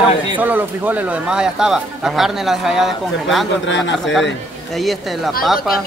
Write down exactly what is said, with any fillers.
Solo los frijoles, lo demás allá estaba. La Ajá. carne la dejé allá descongelando. La carne, de ahí este, la papa.